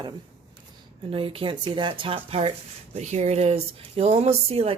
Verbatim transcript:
I know you can't see that top part, but here it is. You'll almost see like